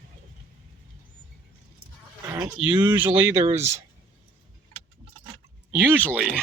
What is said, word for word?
Usually there's, usually